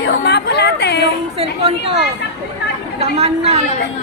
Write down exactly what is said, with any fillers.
Umabol ate. Yung cellphone ko, laman na.